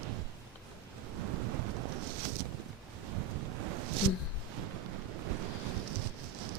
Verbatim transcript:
Mm.